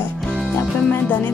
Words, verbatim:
यहाँ पे मैं दाने